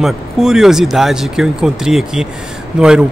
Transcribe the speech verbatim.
Uma curiosidade que eu encontrei aqui no aeroporto.